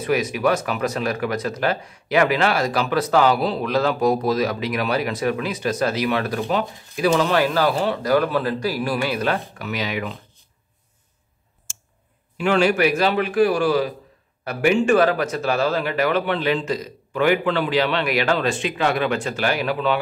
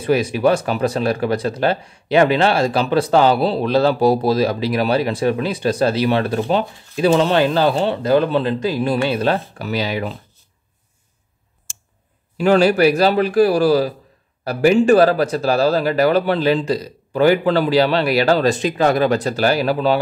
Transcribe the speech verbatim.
எஸ்ஓஎஸ்டி pass கம்ப்ரஷனில் இருக்க பட்சத்தில் ஏன் அப்படின்னா அது கம்ப்ரஸ் தான் ஆகும், உள்ளே தான் போக போகுது அப்படிங்கிற மாதிரி கன்சிடர் பண்ணி ஸ்ட்ரெஸ் அதிகமாக எடுத்துருப்போம். இது மூலமாக என்ன ஆகும், டெவலப்மெண்ட் இன்னுமே இதில் கம்மியாகிடும். இன்னொன்று, இப்போ எக்ஸாம்பிளுக்கு ஒரு பெண்டு வர பட்சத்தில், அதாவது அங்கே டெவலப்மெண்ட் லென்த்து ப்ரொவைட் பண்ண முடியாமல் அங்கே இடம் ரெஸ்ட்ரிக்ட் ஆகிற பட்சத்தில் என்ன பண்ணுவாங்க